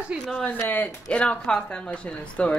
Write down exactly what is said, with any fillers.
Actually knowing that it don't cost that much in the store.